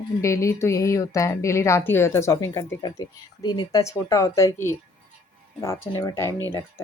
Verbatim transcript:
Daily तो यही होता है, डेली रात ही हो जाता है शॉपिंग करते-करते। दिन इतना छोटा होता है कि रात होने में टाइम नहीं लगता है।